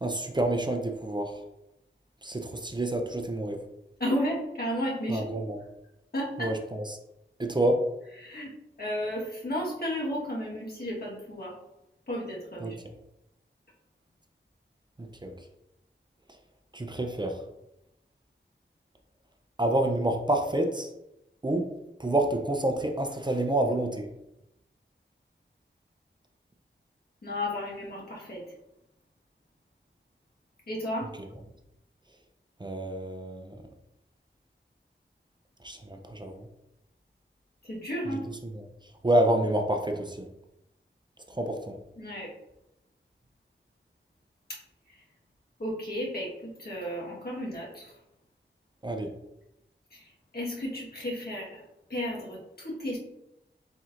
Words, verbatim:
Un super méchant avec des pouvoirs. C'est trop stylé, ça a toujours été mon rêve. Ah ouais, carrément être Non, méchant. vraiment. Ouais, je pense. Et toi? Euh, non, super-héros quand même, même si j'ai pas de pouvoir. Pas envie d'être euh, Ok, méchant. ok, ok. Tu préfères avoir une mémoire parfaite ou pouvoir te concentrer instantanément à volonté? Non, avoir une mémoire parfaite. Et toi? Ok. Euh... Je sais même pas, j'avoue. C'est dur, J'ai hein? deux secondes. Ouais, avoir une mémoire parfaite aussi. C'est trop important. Ouais. Ok, bah écoute, euh, encore une autre. Allez. Est-ce que tu préfères perdre tous tes